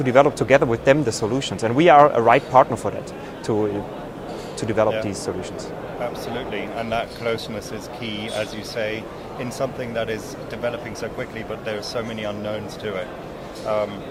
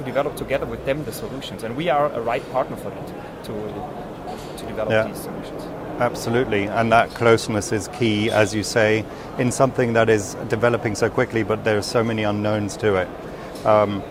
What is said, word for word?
develop together with them the solutions, and we are a right partner for that to to develop yeah. these solutions. Absolutely, and that closeness is key, as you say, in something that is developing so quickly, but there's so many unknowns to it. Um,